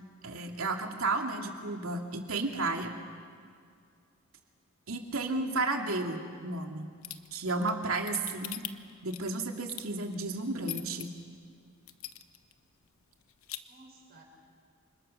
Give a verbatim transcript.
é, é a capital, né, de Cuba e tem praia. E tem Varadero, o nome, que é uma praia assim, depois você pesquisa, é deslumbrante.